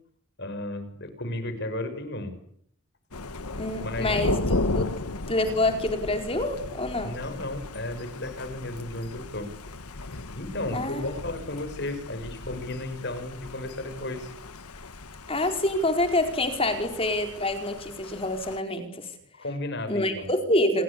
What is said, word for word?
Ah, comigo aqui agora eu tenho um. Mas Mas tu levou aqui do Brasil ou não? não, não, é daqui da casa mesmo de onde eu tô. Então, foi bom Ah, falar com você. A gente combina então de conversar depois. ah, sim, com certeza. Quem sabe você traz notícias de relacionamentos. Combinado Não é então. impossível.